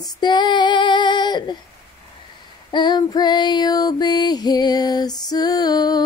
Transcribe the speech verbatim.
instead, and pray you'll be here soon.